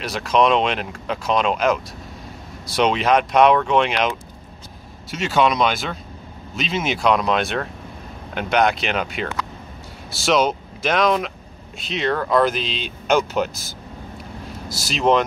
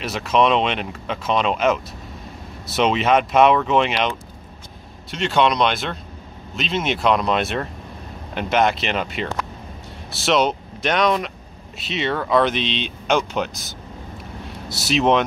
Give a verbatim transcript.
is Econo in and Econo out. So we had power going out to the economizer, leaving the economizer, and back in up here. So down here are the outputs. C one